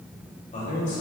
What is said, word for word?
Father and Son.